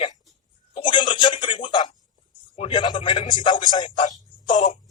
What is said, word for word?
Ya. Kemudian terjadi keributan. Kemudian Anton Medan ngasih tahu ke saya, tolong